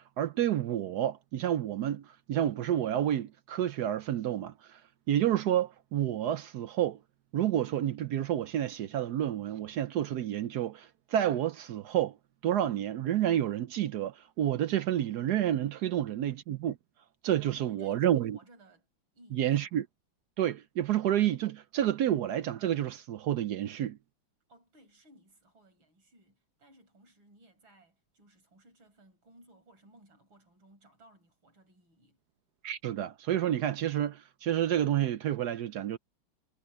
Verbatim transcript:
而对我，你像我们，你像我不是我要为科学而奋斗嘛？也就是说，我死后，如果说你比比如说我现在写下的论文，我现在做出的研究，在我死后多少年，仍然有人记得我的这份理论，仍然能推动人类进步，这就是我认为的活着的意义。延续。对，也不是活着意义，就这个对我来讲，这个就是死后的延续。哦，对，是你死后的延续，但是同时你也在就是从事这份工作或者是梦想的过程中找到了你活着的意义。是的，所以说你看，其实其实这个东西退回来就讲究。